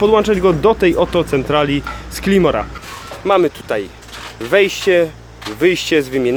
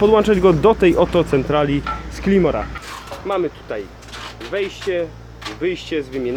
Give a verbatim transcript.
podłączać go do tej oto centrali z Climora. Mamy tutaj wejście, wyjście z wymiennika.